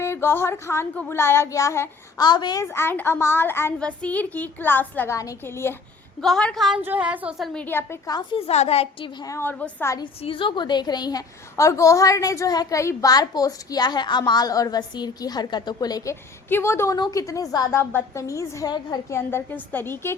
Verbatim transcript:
गौहर खान को बुलाया गया है आवेज़ एंड अमाल एंड वसीर की क्लास लगाने के लिए। गौहर खान जो है सोशल मीडिया पे काफ़ी ज़्यादा एक्टिव हैं और वो सारी चीज़ों को देख रही हैं और गौहर ने जो है कई बार पोस्ट किया है अमाल और वसीर की हरकतों को लेके कि वो दोनों कितने ज़्यादा बदतमीज़ है, घर के अंदर किस तरीके